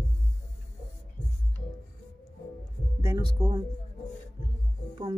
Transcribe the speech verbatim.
then उसको हम